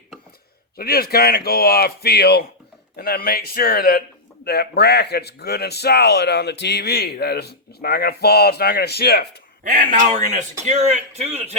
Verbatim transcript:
So just kind of go off feel, and then make sure that that bracket's good and solid on the T V. That is, it's not going to fall, it's not going to shift. And now we're going to secure it to the